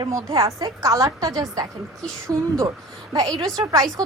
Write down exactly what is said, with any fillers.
এর মধ্যে আছে, কালারটা জাস্ট দেখেন কি সুন্দর। ভাই এই ড্রেসটার প্রাইস কত